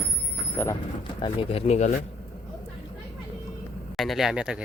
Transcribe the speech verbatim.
चला आम्ही घरी निघालो. फायनली आम्ही आता घरी